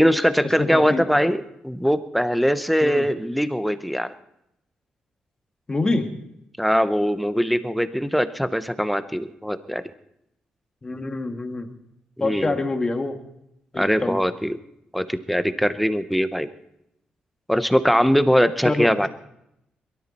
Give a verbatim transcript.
लेकिन उसका चक्कर क्या हुआ था भाई, वो पहले से हम्म। लीक हो गई थी यार। मूवी। हाँ वो मूवी लीक हो गई थी तो अच्छा पैसा कमाती हुई, बहुत प्यारी। हम्म हम्म। बहुत प्यारी हम्म। मूवी है वो। अरे एकदम। बहुत ही बहुत ही प्यारी कर रही मूवी है भाई। और उसमें काम भी बहुत अच्छा चलो। किया भाई।